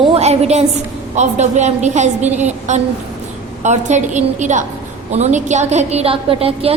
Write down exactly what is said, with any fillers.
No evidence of W M D has been unearthed in Iraq. उन्होंने क्या कह के इराक पे अटैक किया